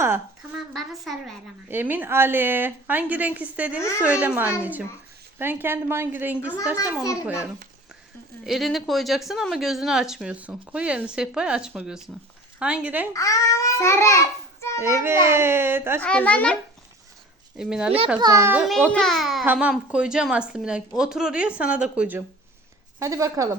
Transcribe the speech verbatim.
mı? Tamam, bana sarı ver ama. Emin Ali. Hangi renk istediğini Aa, söyleme anneciğim. Ben kendim hangi rengi ama istersem onu koyarım. Ver. Elini koyacaksın ama gözünü açmıyorsun. Koy elini sehpaya, açma gözünü. Hangi renk? Aa, sarı. Evet, aç gözünü. Bana... Emin Ali ne kazandı. Otur. Tamam, koyacağım Aslı Mila. Otur oraya, sana da koyacağım. Hadi bakalım.